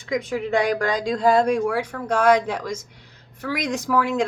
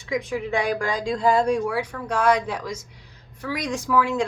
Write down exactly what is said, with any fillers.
scripture today, but I do have a word from God that was for me this morning that